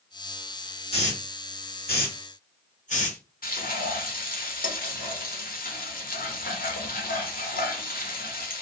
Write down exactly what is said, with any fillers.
(no speech)